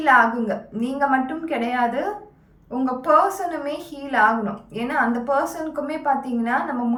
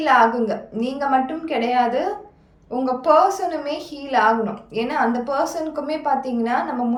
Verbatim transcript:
Heel ஆகுங்க. நீங்கள் மட்டும் கிடையாது, உங்கள் பர்சனுமே ஹீல் ஆகணும். ஏன்னா அந்த பர்சனுக்குமே பார்த்தீங்கன்னா நம்ம